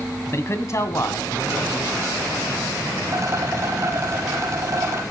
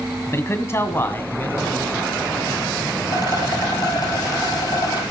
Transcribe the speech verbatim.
but he couldn't tell why.